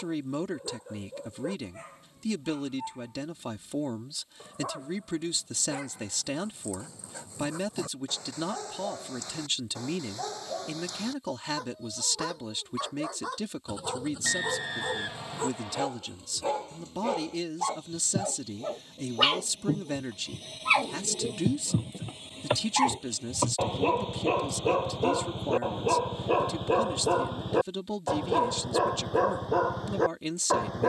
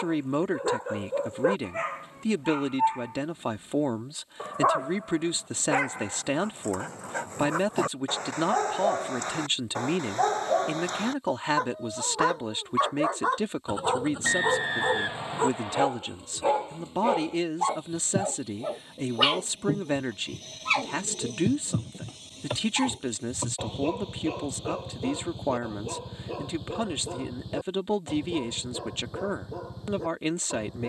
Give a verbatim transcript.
olfactory motor technique of reading, the ability to identify forms and to reproduce the sounds they stand for, by methods which did not call for attention to meaning, a mechanical habit was established which makes it difficult to read subsequently with intelligence. And the body is, of necessity, a wellspring of energy. It has to do something. The teacher's business is to hold the pupils up to these requirements and to punish the inevitable deviations which occur. Of our insight may